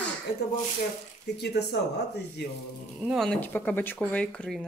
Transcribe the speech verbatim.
Это бабушка какие-то салаты сделала. Ну, она типа кабачковой икры.